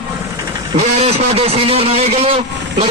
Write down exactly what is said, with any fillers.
BRS party senior నాయకులు